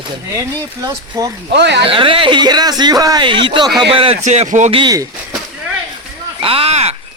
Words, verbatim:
રેની plus ફોગી. અરે હીરા સિવાય ઈ તો ખબર જ છે ફોગી. આ